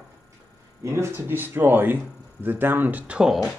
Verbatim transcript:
enough to destroy the damned top